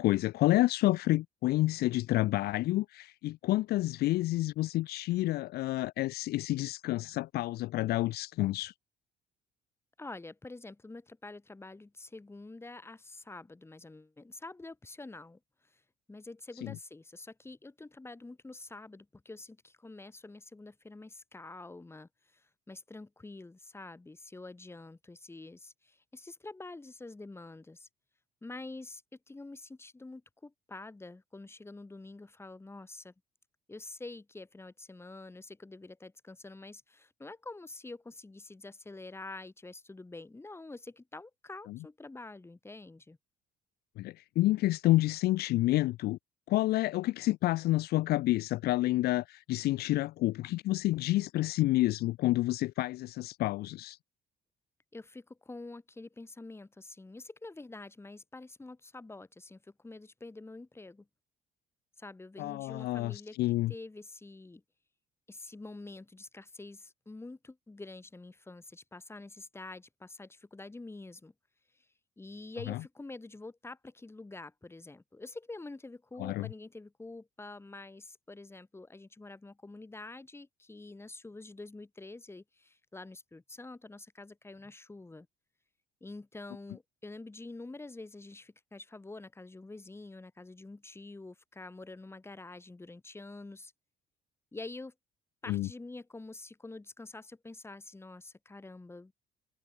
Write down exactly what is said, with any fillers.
coisa, qual é a sua frequência de trabalho e quantas vezes você tira, hã, esse esse descanso, essa pausa para dar o descanso? Olha, por exemplo, o meu trabalho, eu trabalho de segunda a sábado, mais ou menos. Sábado é opcional, mas é de segunda a Sim. sexta. Só que eu tenho trabalhado muito no sábado, porque eu sinto que começo a minha segunda-feira mais calma, mais tranquila, sabe? Se eu adianto esses, esses trabalhos, essas demandas. Mas eu tenho me sentido muito culpada quando chega no domingo. Eu falo, nossa. Eu sei que é final de semana, eu sei que eu deveria estar descansando, mas não é como se eu conseguisse desacelerar e tivesse tudo bem. Não, eu sei que tá um caos Hum. no trabalho, entende? Olha, e em questão de sentimento, qual é o que que se passa na sua cabeça para além da de sentir a culpa? O que que você diz para si mesmo quando você faz essas pausas? Eu fico com aquele pensamento assim, eu sei que não é verdade, mas parece um autossabote, assim, eu fico com medo de perder meu emprego, sabe? Eu venho de uma Ah, família que sim. teve esse esse momento de escassez muito grande na minha infância, de passar necessidade, passar dificuldade mesmo. E aí eu Aham, fico com medo de voltar para aquele lugar, por exemplo. Eu sei que minha mãe não teve culpa, claro. ninguém teve culpa, mas, por exemplo, a gente morava em uma comunidade que nas chuvas de dois mil e treze, lá no Espírito Santo, a nossa casa caiu na chuva. Então, eu lembro de inúmeras vezes a gente ficar de favor na casa de um vizinho, na casa de um tio, ou ficar morando numa garagem durante anos. E aí eu parte Sim. de mim é como se quando eu descansasse eu pensasse: "Nossa, caramba".